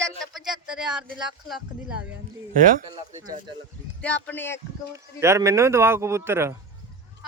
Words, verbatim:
ਪਚੱਤਰ ਹਜ਼ਾਰ ਦੀ ਲੱਖ ਲੱਖ ਦੀ ਲੱਗ ਜਾਂਦੀ ਹੈ ਲੱਖ ਦੀ ਚਾਰ ਚਾਰ ਲੱਖ ਦੀ ਤੇ ਆਪਣੀ ਇੱਕ ਕਬੂਤਰੀ ਯਾਰ ਮੈਨੂੰ ਵੀ ਦਵਾ ਕਬੂਤਰ